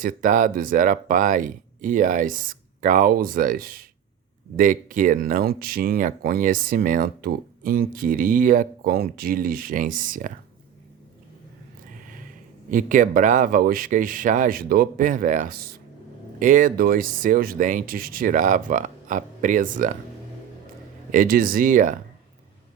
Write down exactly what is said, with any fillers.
citados era pai, e as causas de que não tinha conhecimento inquiria com diligência e quebrava os queixais do perverso, e dos seus dentes tirava a presa, e dizia: